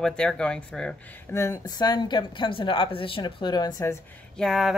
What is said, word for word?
what they're going through. And then the sun comes into opposition to Pluto and says, yeah,